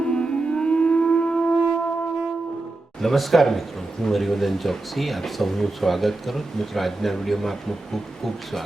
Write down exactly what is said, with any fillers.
નમસ્કાર મિત્રો, હું હરિવર્ધન ચોકસી આપ સૌનું સ્વાગત કરું. મિત્રો આજના વિડીયોમાં આપનું ખૂબ ખૂબ સ્વાગત.